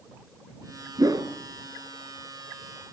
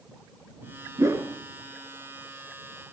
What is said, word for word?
(no speech)